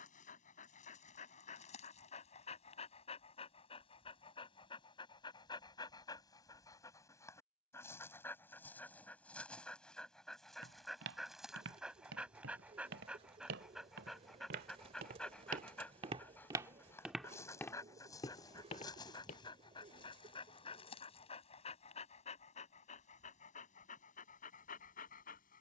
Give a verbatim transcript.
(no speech)